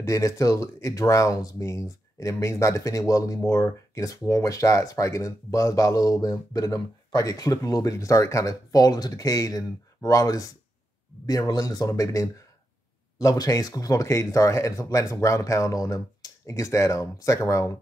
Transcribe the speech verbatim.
And then it still, it drowns Mings. And then Mings not defending well anymore, getting swarmed with shots, probably getting buzzed by a little bit, bit of them, probably get clipped a little bit and start kind of falling into the cage, and Murano just being relentless on him, maybe then level change, scoops on the cage and start landing some, landing some ground and pound on them and gets that um second round